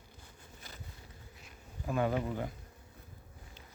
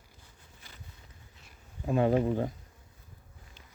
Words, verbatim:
Onlar da burada.